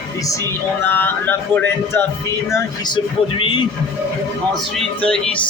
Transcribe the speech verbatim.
Ici, on a la polenta fine qui se produit. Ensuite, ici,